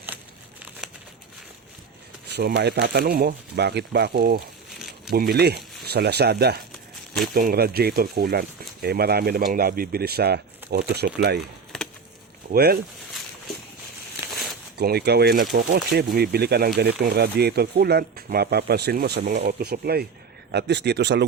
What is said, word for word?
So maitatanong mo, bakit ba ako bumili sa Lazada nitong radiator coolant? Eh marami namang nabibili sa auto supply. Well, kung ikaw ay nagkokotse, bumibili ka ng ganitong radiator coolant, mapapansin mo sa mga auto supply. At least dito sa lugar